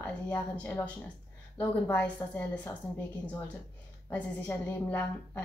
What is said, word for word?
all die Jahre nicht erloschen ist. Logan weiß, dass er Alyssa aus dem Weg gehen sollte, weil sie sich ein Leben lang